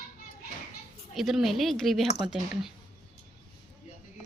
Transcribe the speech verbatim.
ಇದ್ರ ಮೇಲೆ ಗ್ರೇವಿ ಹಾಕ್ಕೊತೀನಿ ರೀ.